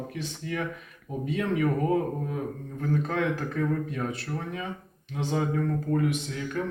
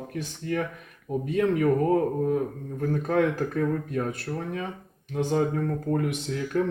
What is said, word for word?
Кіс є, об'єм його виникає таке вип'ячування на задньому полюсі, яке